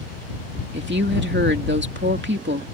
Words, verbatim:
If you had heard those poor people